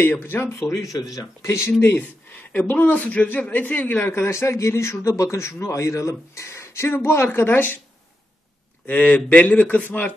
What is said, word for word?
yapacağım. Soruyu çözeceğim. Peşindeyiz. E bunu nasıl çözeceğiz? E sevgili arkadaşlar gelin şurada bakın şunu ayıralım. Şimdi bu arkadaş e, belli bir kısmı